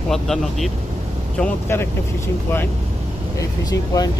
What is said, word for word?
পদ্মা নদীর চমৎকার একটা ফিশিং পয়েন্ট। এই ফিশিং পয়েন্ট